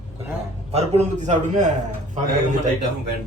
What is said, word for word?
பருப்புளும் ஊற்றி சாப்பிடுங்க.